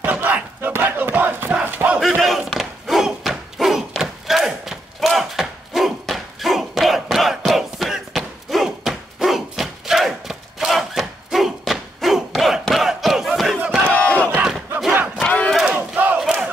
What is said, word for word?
The black, the black, the one, time, oh, it goes, who, who, hey, bar, who, who, one, nine, oh, six, who, who, hey, bar, who, who, one, nine, oh, six, the black, the black, the black,